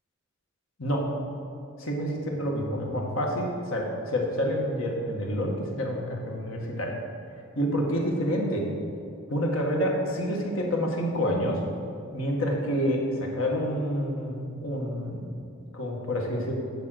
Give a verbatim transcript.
No, sigo insistiendo en lo mismo. Es más fácil sa- ser challenger en el LoL que sacar una carrera universitaria. ¿Y el por qué es diferente? Una carrera sí o sí te toma cinco años, mientras que sacar un, un, como por así decirlo,